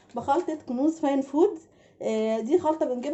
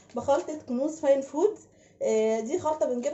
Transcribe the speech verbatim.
بخلطه كنوز فاين فود. دي خلطه بنجيبها